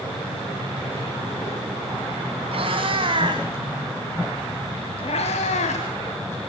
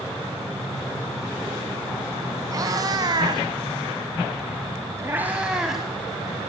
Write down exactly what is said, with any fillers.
(no speech)